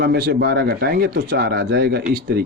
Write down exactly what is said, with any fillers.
में से बारह घटाएंगे तो चार आ जाएगा। इस तरीके